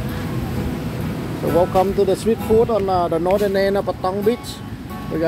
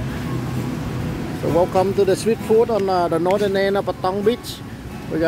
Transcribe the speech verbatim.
So welcome to the street food on uh, the northern end of Patong Beach.